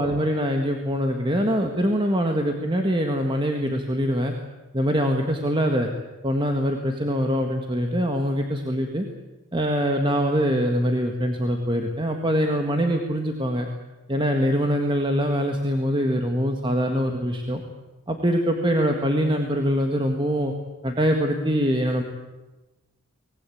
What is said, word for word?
அது மாரி நான் எங்கேயும் போனது கிடையாது. ஆனா திருமணம் ஆனதுக்கு பின்னாடி என்னோட மனைவி கிட்ட சொல்லிடுவேன். இந்த மாரி அவங்ககிட்ட சொல்லாத. சொன்னா இந்த மாரி பிரச்சனை வரும் அப்படின்னு சொல்லிட்டு, அவங்க கிட்ட சொல்லிட்டு, அ நான் வந்து இந்த மாரி ஃப்ரெண்ட்ஸோட போயிருக்கேன். அப்ப அத என்னோட மனைவி புரிஞ்சுப்பாங்க. ஏன்னா நிறுவனங்கள்லலாம் வேலை செய்யும்போது இது ரொம்பவும் சாதாரண ஒரு விஷயம். அப்படி இருக்கப்ப என்னோட பள்ளி நண்பர்கள் வந்து ரொம்பவும் கட்டாயப்படுத்தி என்னோட